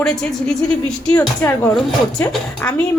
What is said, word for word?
পড়েছে, ঝিরিঝিরি বৃষ্টি হচ্ছে আর গরম পড়ছে। আমি